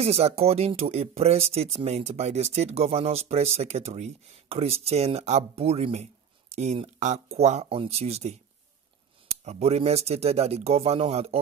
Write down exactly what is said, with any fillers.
This is according to a press statement by the state governor's press secretary, Christian Aburime, in Akwa on Tuesday. Aburime stated that the governor had